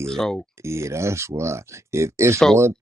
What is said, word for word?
Yeah, so yeah, that's why. If it's so, one